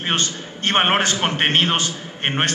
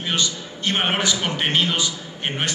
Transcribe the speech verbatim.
y valores contenidos en nuestra